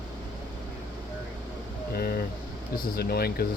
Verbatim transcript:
Uh, this is annoying because